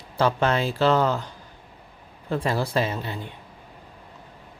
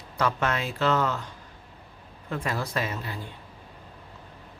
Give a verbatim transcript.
ต่อไปก็เพิ่มแสงลดแสงอันนี้